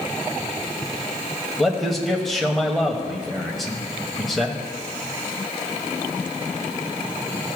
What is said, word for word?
Let this gift show my love, Leif Erikson, he said.